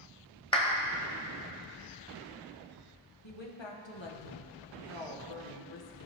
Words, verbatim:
He went back to London, it all burning briskly.